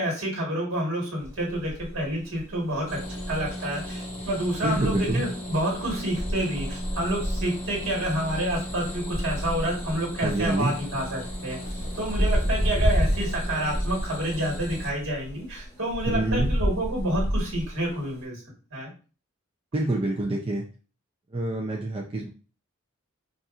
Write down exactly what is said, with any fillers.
ऐसी खबरों को हम लोग सुनते हैं तो देखिए पहली चीज़ तो बहुत अच्छा लगता है और दूसरा हम बिल्कुल, लोग देखिए बिल्कुल। बहुत कुछ सीखते भी। हम लोग सीखते हैं कि अगर हमारे आस-पास भी कुछ ऐसा हो रहा है तो हम लोग हाँ जी, कैसे हाँ जी। आवाज़ उठा सकते हैं। तो मुझे लगता है कि अगर ऐसी सकारात्मक खबरें ज़्यादा दिखाई जाएँगी तो मुझे हुँ, लगता है हुँ। कि लोगों को बहुत कुछ सीखने को भी मिल सकता है। बिल्कुल, बिल्कुल देखिए अ, मैं जो है आपकी इस